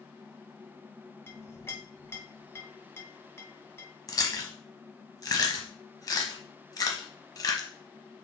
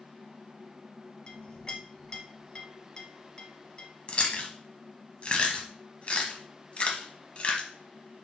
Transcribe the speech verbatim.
(no speech)